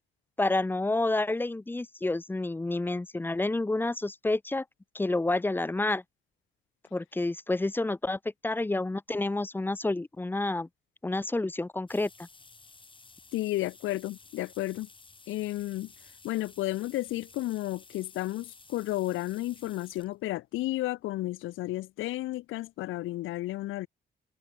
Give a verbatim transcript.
para no darle indicios ni, ni mencionarle ninguna sospecha que lo vaya a alarmar, porque después eso nos va a afectar y aún no tenemos una, soli- una, una solución concreta. Sí, de acuerdo, de acuerdo. Em, bueno, podemos decir como que estamos corroborando información operativa con nuestras áreas técnicas para brindarle una